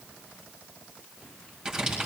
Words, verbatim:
(no speech)